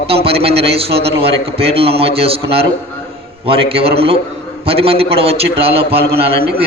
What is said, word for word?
మొత్తం పది మంది రైతు సోదరులు వారి యొక్క పేర్లు నమోదు చేసుకున్నారు. వారి యొక్క వివరములు పది మంది కూడా వచ్చి డ్రాలో పాల్గొనాలండి.